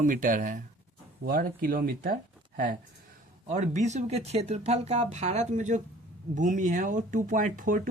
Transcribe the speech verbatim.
Kilometre है, वर्ग kilometre है। और विश्व के क्षेत्रफल का भारत में जो भूमि है वो टू पॉइंट फोर टू